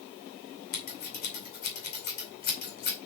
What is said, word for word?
(no speech)